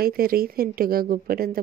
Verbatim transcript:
అయితే రీసెంట్గా గుప్పడంత